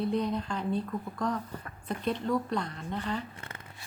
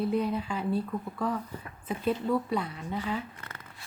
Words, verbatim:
เรื่อยๆนะคะอันนี้ครูก็สเก็ตรูปหลานนะคะ